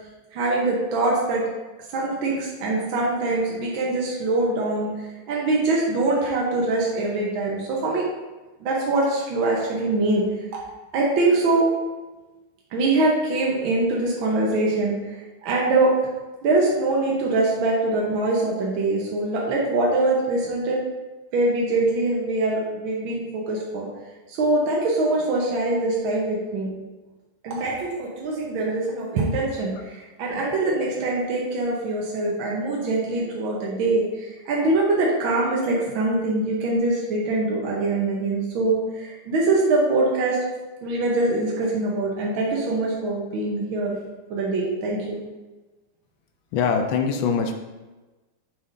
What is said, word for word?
having the thoughts that some things and sometimes we can just slow down and we just don't have to rush every time. So for me, that's what slow actually mean. I think so we have came into this conversation, and uh, there is no need to rush back to the noise of the day. So lo- let whatever presented where we gently we are we've been focused for. So thank you so much for sharing this time with me, and thank you for choosing the lesson of intention. And until the next time, take care of yourself and move gently throughout the day. And remember that calm is like something you can just return to again and again. So, this is the podcast we were just discussing about. And thank you so much for being here for the day. Thank you. Yeah, thank you so much.